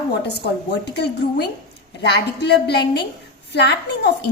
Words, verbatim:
what is called vertical grooving, radicular blending, flattening of